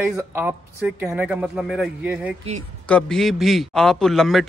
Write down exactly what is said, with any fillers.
guys आपसे कहने का मतलब मेरा ये है कि कभी भी आप लंबे